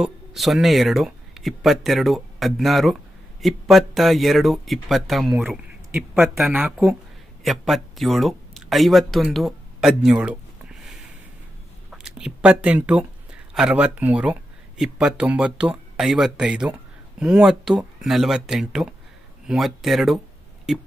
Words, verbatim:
ಸೊನ್ನೆ ಎರಡು ಇಪ್ಪತ್ತೆರಡು ಹದಿನಾರು ಇಪ್ಪತ್ತ ಎರಡು ಇಪ್ಪತ್ತ ಮೂರು ಇಪ್ಪತ್ತ ನಾಲ್ಕು ಎಪ್ಪತ್ತೇಳು ಐವತ್ತೊಂದು ಹದಿನೇಳು ಇಪ್ಪತ್ತೆಂಟು ಅರವತ್ತ್ಮೂರು ಇಪ್ಪತ್ತೊಂಬತ್ತು ಐವತ್ತೈದು ಮೂವತ್ತು ನಲವತ್ತೆಂಟು ಮೂವತ್ತೆರಡು